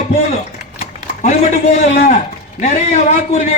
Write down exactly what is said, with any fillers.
போதும். அது மட்டும் போதும் இல்ல, நிறைய வாக்குறுதி